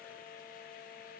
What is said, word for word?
(no speech)